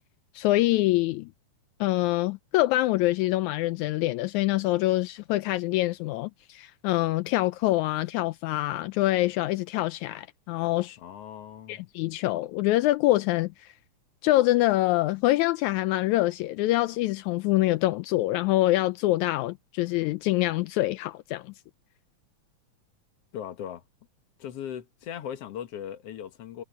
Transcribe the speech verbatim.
所以嗯，各班我觉得其实都蛮认真练的，所以那时候就是会开始练什么，嗯，跳扣啊、跳发啊，就会需要一直跳起来，然后哦，练击球。我觉得这个过程就真的回想起来还蛮热血，就是要一直重复那个动作，然后要做到就是尽量最好这样子。对啊，对啊，就是现在回想都觉得，哎，有撑过。